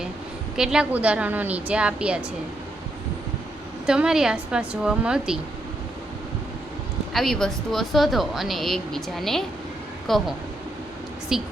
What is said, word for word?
કેટલાક ઉદાહરણો નીચે આપ્યા છે. તમારી આસપાસ જોવા મળતી આવી વસ્તુઓ શોધો અને એકબીજાને કહો. સિક્કો